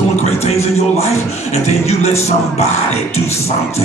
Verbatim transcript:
doing great things in your life, and then you let somebody do something